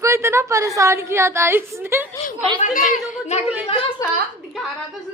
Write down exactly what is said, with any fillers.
को इतना परेशान किया था इसने। दिखा रहा था।